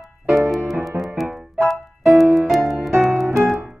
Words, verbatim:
(no speech)